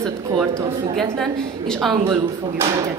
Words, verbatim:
kortól független, és angolul fogjuk őket